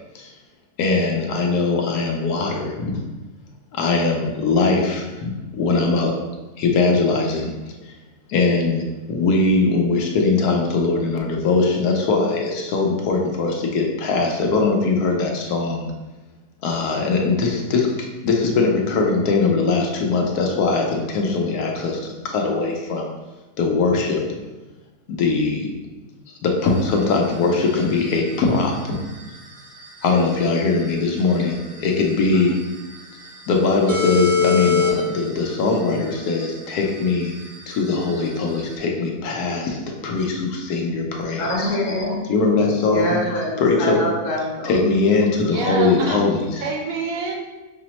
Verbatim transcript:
And I know I am water. I am life when I'm out evangelizing. And we, when we're spending time with the Lord in our devotion, that's why it's so important for us to get past. I don't know if you've heard that song. Uh, and this, this, this has been a recurring thing over the last two months. That's why I've intentionally asked us to cut away from the worship. The, the sometimes worship can be a prop. I don't know if y'all are hearing me this morning. It can be, the Bible says, I mean, uh, the, the songwriter says, take me to the Holy of Holies, take me past the priests who sing your praise. Do you remember that song? Yeah, Preacher? Take me into the yeah. Holy of Holies. Take me in.